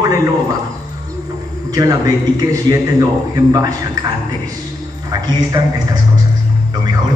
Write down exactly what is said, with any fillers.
Loba, ya la Betty que siete no en Bachacates. Aquí están estas cosas. Lo mejor